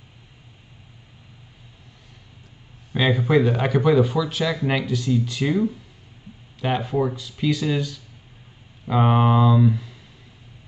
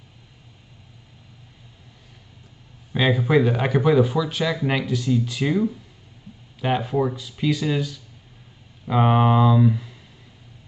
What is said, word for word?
I mean, I could play the I could play the fork check, knight to c two. That forks pieces. Um,